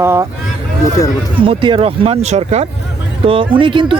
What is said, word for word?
মতিয়ার রহমান সরকার। তো উনি কিন্তু